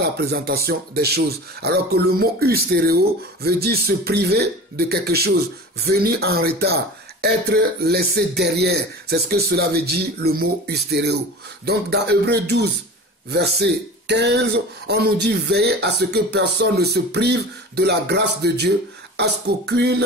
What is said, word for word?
la présentation des choses. Alors que le mot ustéréo veut dire se priver de quelque chose, venir en retard, être laissé derrière. C'est ce que cela veut dire le mot ustéréo. Donc dans Hébreux douze, verset quinze, on nous dit veillez à ce que personne ne se prive de la grâce de Dieu, à ce qu'aucune